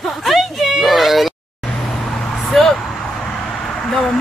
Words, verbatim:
Thank you. All right. So, no,